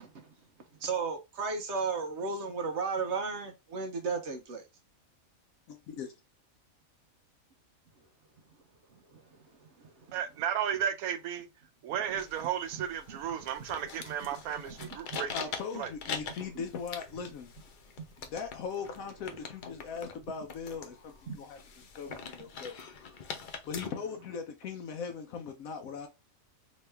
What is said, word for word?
So Christ uh ruling with a rod of iron, when did that take place? Yes. Not only that, K B, where is the holy city of Jerusalem? I'm trying to get me and my family some group race. I told like, you, you see, this is why, listen, that whole concept that you just asked about veil is something you're going to have to discover for yourself. But he told you that the kingdom of heaven cometh not without